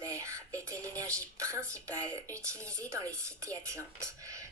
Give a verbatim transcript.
L'air était l'énergie principale utilisée dans les cités atlantes,